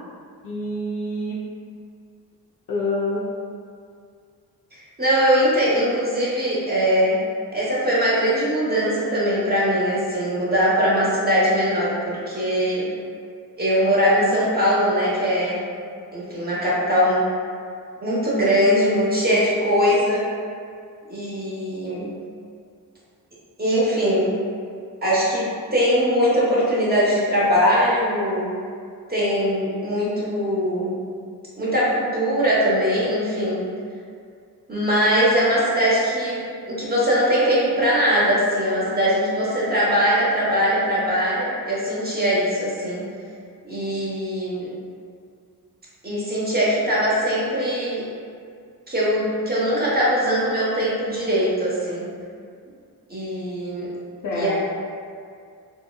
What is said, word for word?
e ah, Não, eu entendo. Inclusive, é, essa foi uma grande mudança também para mim, assim, mudar para uma cidade menor, porque eu morava em São Paulo, né, que é, enfim, uma capital muito grande, muito cheia de coisa, e, e, enfim, acho que tem muita oportunidade de trabalho, tem muito, muita cultura também, enfim. Mas é uma cidade que, em que você não tem tempo para nada, assim. É uma cidade em que você trabalha, trabalha, trabalha. Eu sentia isso, assim. E, e sentia que tava sempre... Que eu, que eu nunca tava usando o meu tempo direito, assim. E, e certo.